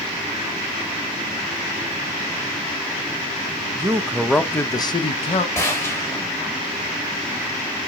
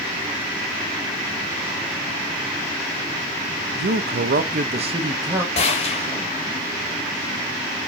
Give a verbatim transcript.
You corrupted the city council.